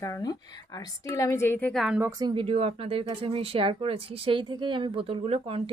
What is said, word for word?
কারণে। আর স্টিল আমি যেই থেকে আনবক্সিং ভিডিও আপনাদের কাছে আমি শেয়ার করেছি সেই থেকেই আমি বোতলগুলো কন্টিনিউ